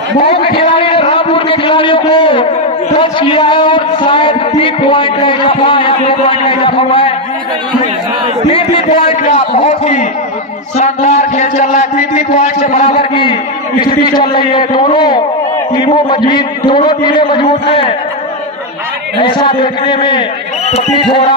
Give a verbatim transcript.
बहुत खिलाड़ी रामपुर के खिलाड़ियों को टच किया है और शायद तीन पॉइंट का इजाफा या दो पॉइंट का इजाफा हुआ है। तीन तीन पॉइंट का बहुत ही शानदार खेल चल रहा है। तीन तीन पॉइंट से बराबर की स्थिति चल रही है। दोनों टीमों मजबूत दोनों टीमें मजबूत है, ऐसा देखने में प्रतीत हो रहा है।